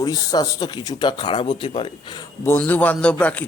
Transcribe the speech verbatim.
শরীর স্বাস্থ্য কিছুটা খারাপ হতে পারে, বন্ধু বান্ধবরা